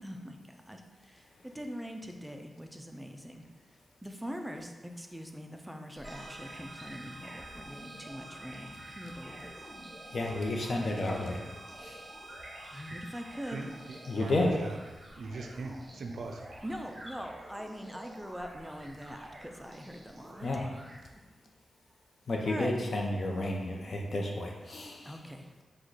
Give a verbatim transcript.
Oh my God. It didn't rain today, which is amazing. The farmers, excuse me, the farmers are actually complaining that we're getting too much rain. Can you believe it? Yeah, will you send it our way? I would if I could. You did? You just can't. It's impossible. No, no. I mean, I grew up knowing that because I heard them all the yeah. time. But you all did right. send your rain this way. Okay.